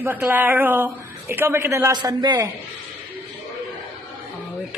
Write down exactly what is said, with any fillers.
Baklaro, ikaw may kadalasan be? Oh,